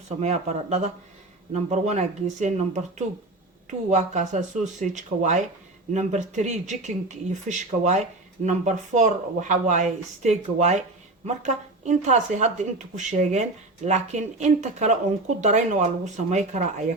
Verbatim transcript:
sameeyaa baradhada number one geeseen number two two waa kaasa sausage ka waay number three chicken iyo fish ka waay number four waxa waay steak ka waay marka intaas hadda inta ku sheegeen laakiin inta kale oo ku darayna waa lagu sameey karaa